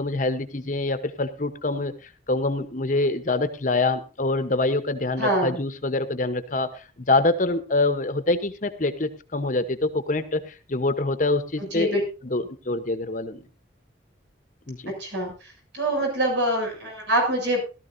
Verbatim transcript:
मुझे हेल्दी चीज़ें या फिर फल-फ्रूट का मैं कहूँगा मु मुझे ज़्यादा खिलाया और दवाइयों का ध्यान रखा, हाँ। जूस वगैरह का ध्यान रखा। ज़्यादातर अ, होता है कि इसमें प्लेटलेट्स कम हो जाती है, तो कोकोनट जो वाटर होता है, उस चीज़ पे जी, बिल दो जोर दिया घरवालों ने। जी। अच्छा, तो मतलब अ, आप मुझे